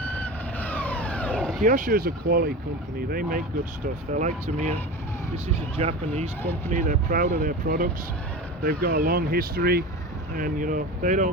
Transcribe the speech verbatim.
Kyosho is a quality company. They make good stuff. They're like Tamiya. This is a Japanese company. They're proud of their products. They've got a long history, and you know, they don't